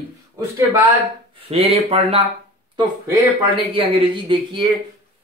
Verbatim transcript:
उसके बाद फेरे पढ़ना। तो फेरे पढ़ने की अंग्रेजी देखिए